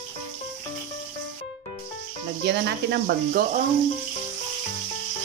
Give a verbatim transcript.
Lagyan na natin ng bagoong